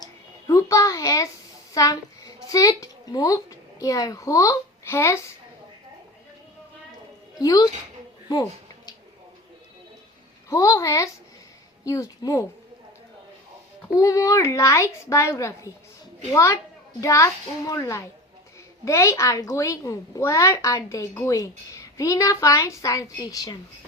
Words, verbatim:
Rupa has some said moved here. Who has used moved? Who has used moved? Umar likes biography. What does Umar like? They are going home. Where are they going? Rina finds science fiction.